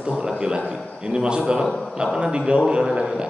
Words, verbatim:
untuk laki-laki. Ini maksud apa? Nggak pernah digauli oleh laki-laki.